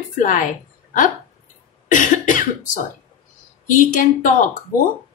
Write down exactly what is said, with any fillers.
fly. अब sorry, he can talk, वो